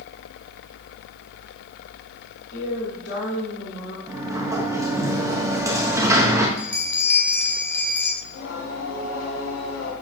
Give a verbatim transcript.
Dear darling Mama.